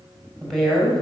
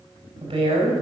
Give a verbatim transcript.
bear